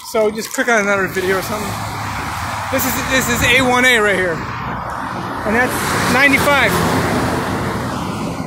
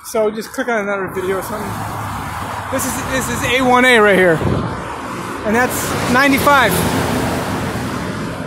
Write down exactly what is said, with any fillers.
So just click on another video or something. This is this is A one A right here, and that's ninety-five.